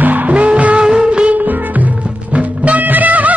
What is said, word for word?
मैं आऊंगी तुम रहो